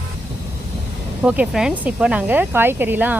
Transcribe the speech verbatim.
okay friends, இப்போ நாங்கள் காய்கறிலாம்